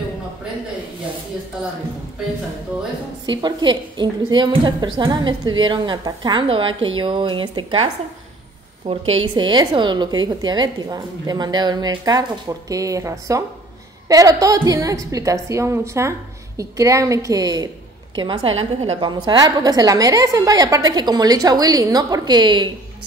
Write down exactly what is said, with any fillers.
Uno aprende y así está la recompensa de todo eso. Sí, porque inclusive muchas personas me estuvieron atacando, ¿va? Que yo en este caso, ¿por qué hice eso? Lo que dijo tía Betty, ¿va? Uh-huh. Te mandé a dormir el carro, ¿por qué razón? Pero todo tiene una explicación, mucha, y créanme que, que más adelante se las vamos a dar, porque se la merecen, vaya, aparte que como le he dicho a Willy, no porque